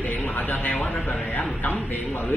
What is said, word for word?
Điện mà họ cho theo á rất là rẻ, mình cắm điện vào lưới